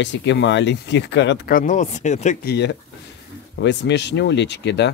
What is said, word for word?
Маленькие, коротконосые такие. Вы смешнюлечки, да?